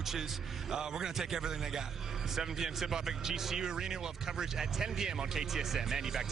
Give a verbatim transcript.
Uh, we're going to take everything they got. seven p m tip-off at G C U Arena. We'll have coverage at ten p m on K T S M. Andy, back to